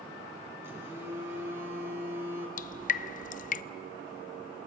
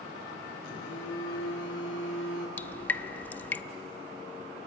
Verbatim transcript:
(no speech)